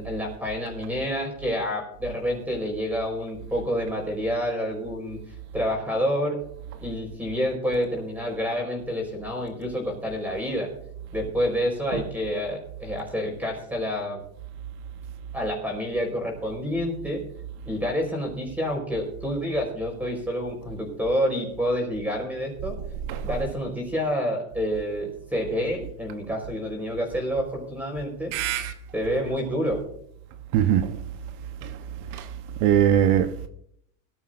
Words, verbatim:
en las faenas mineras, que a, de repente le llega un poco de material a algún trabajador y si bien puede terminar gravemente lesionado o incluso costarle la vida. Después de eso hay que eh, acercarse a la, a la familia correspondiente y dar esa noticia, aunque tú digas yo soy solo un conductor y puedo desligarme de esto, dar esa noticia eh, se ve, en mi caso yo no he tenido que hacerlo afortunadamente, se ve muy duro. Uh-huh. eh,